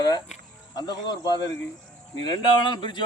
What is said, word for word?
அந்த பக்கம் ஒரு பாதை இருக்கு, நீ ரெண்டாவது பிரிச்சு